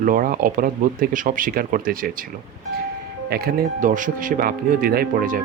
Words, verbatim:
Laura অপরাধবোধ থেকে সব স্বীকার করতে চেয়েছিল। এখানে দর্শক হিসেবে আপনিও দ্বিধায় পড়ে যাবেন।